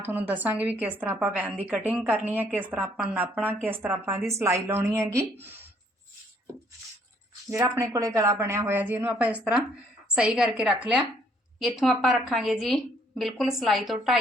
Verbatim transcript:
ਤੁਹਾਨੂੰ ਦੱਸਾਂਗੇ ਵੀ किस तरह ਆਪਾਂ वैन की कटिंग करनी है, किस तरह ਆਪਾਂ नापना, किस तरह ਆਪਾਂ ਦੀ सिलाई लाउणी हैगी। ਜਿਹੜਾ ਆਪਣੇ ਕੋਲੇ गला बनया होया जी, ਇਹਨੂੰ ਆਪਾਂ इस तरह सही करके रख लिया। इत्थों ਆਪਾਂ रखांगे जी बिल्कुल सिलाई तो ढाई